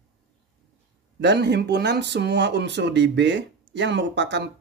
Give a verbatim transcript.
dan himpunan semua unsur di B yang merupakan